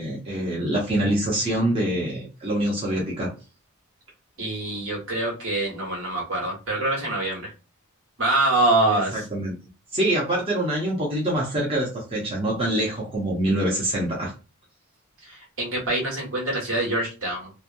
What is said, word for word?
eh, la finalización de la Unión Soviética. Y yo creo que, no, bueno, no me acuerdo, pero creo que es en noviembre. ¡Vamos! Exactamente. Sí, aparte era un año un poquitito más cerca de estas fechas, no tan lejos como mil novecientos sesenta. ¿En qué país no se encuentra la ciudad de Georgetown?